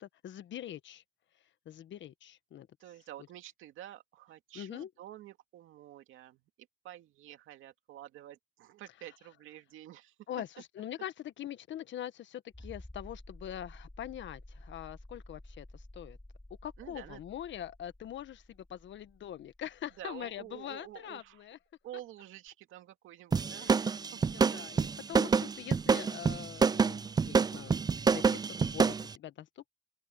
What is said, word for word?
как-то сберечь сберечь на этот То есть, да, вот случай. мечты, да? Хочу Мгм. домик у моря. И поехали откладывать по пять рублей в день. Ой, слушайте, ну, мне кажется, такие мечты начинаются всё-таки с того, чтобы понять, а сколько вообще это стоит. У Ну да, какого ну моря, э, ты можешь себе позволить домик? Да, у Моря у бывают у у у разные. у лужечки там какой-нибудь, да? Да, и потом, в общем-то, если, э, найти что-то более для тебя доступ